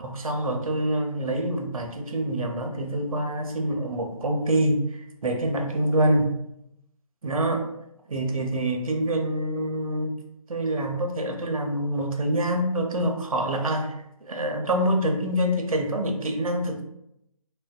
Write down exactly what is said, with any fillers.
Học xong rồi tôi lấy một vài cái kinh nghiệm đó thì tôi qua xin một công ty về cái mặt kinh doanh đó, thì thì thì kinh doanh tôi làm có thể là tôi làm một thời gian rồi tôi học hỏi là à, trong môi trường kinh doanh thì cần có những kỹ năng thực